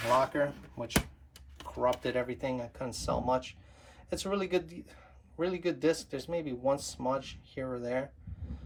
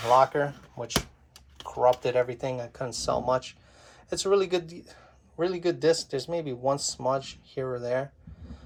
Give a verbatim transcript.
locker, which corrupted everything. I couldn't sell much. It's a really good, really good disc. There's maybe one smudge here or there,